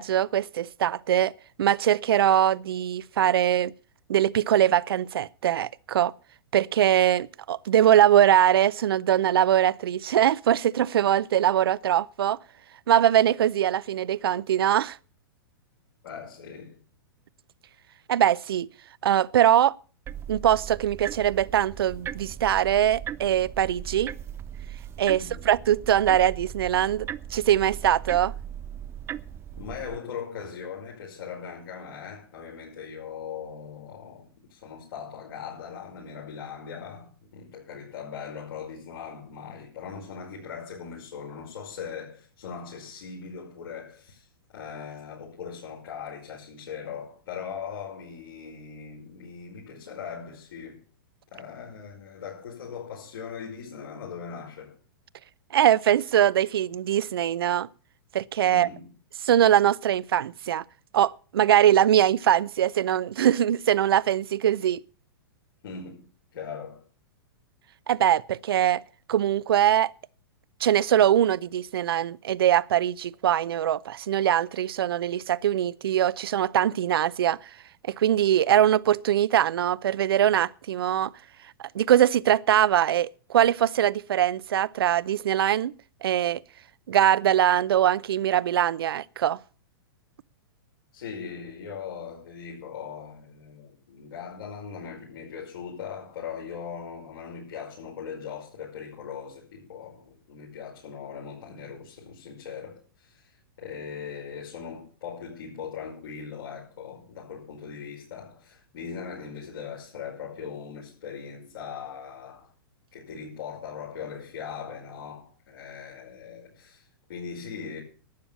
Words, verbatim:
viaggio quest'estate, ma cercherò di fare delle piccole vacanzette, ecco, perché oh, devo lavorare, sono donna lavoratrice, forse troppe volte lavoro troppo, ma va bene così alla fine dei conti, no? Beh, sì. Eh beh sì, eh, però un posto che mi piacerebbe tanto visitare è Parigi e soprattutto andare a Disneyland. Ci sei mai stato? Mai avuto l'occasione, piacerebbe anche a me. Ovviamente io sono stato a Gardaland, a Mirabilandia, per carità bello, però Disneyland mai. Però non so neanche i prezzi come sono, non so se sono accessibili oppure, eh, oppure sono cari, cioè sincero. Però mi, mi- mi piacerebbe, sì. Eh, da questa tua passione di Disneyland da dove nasce? Eh, penso dai film Disney, no? Perché Mm. sono la nostra infanzia, o magari la mia infanzia, se non, se non la pensi così. Chiaro. Eh beh, perché comunque ce n'è solo uno di Disneyland ed è a Parigi, qua in Europa, se no gli altri sono negli Stati Uniti o ci sono tanti in Asia. E quindi era un'opportunità, no? Per vedere un attimo eh, di cosa si trattava e quale fosse la differenza tra Disneyland e Gardaland o anche in Mirabilandia, ecco. Sì, io ti dico, eh, Gardaland mi è, mi è piaciuta, però io, a me non mi piacciono quelle giostre pericolose, tipo non mi piacciono le montagne russe, sono sincero. E sono un po' più tipo tranquillo, ecco, da quel punto di vista. Disneyland invece deve essere proprio un'esperienza che ti riporta proprio alle fiabe, no? Eh, quindi sì,